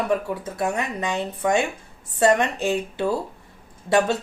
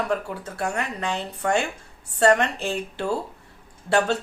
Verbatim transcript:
number கொடுத்துருக்காங்க nine five seven eight two double